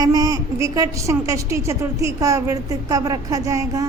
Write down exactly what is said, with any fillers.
में विकट संकष्टी चतुर्थी का व्रत कब रखा जाएगा?